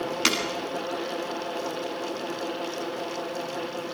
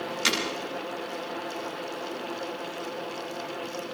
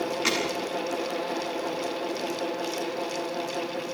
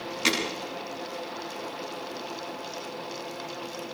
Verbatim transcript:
(no speech)